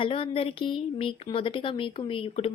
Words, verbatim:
hello అందరికీ, మీ మొదటిగా మీకు మీ కుటుంబ